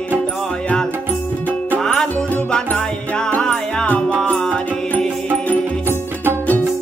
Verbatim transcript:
দয়াল মানুষ বানাইয়া